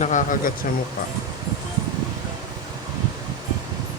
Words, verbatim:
nakakagat sa mukha.